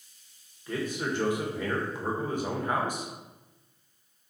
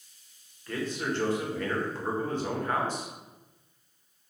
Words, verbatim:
Did Sir Joseph Maynard burgle his own house?